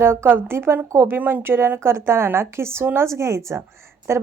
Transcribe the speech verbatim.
तर कधी पण कोबी मंचुरियन करताना ना खिसूनच घ्यायचं. तर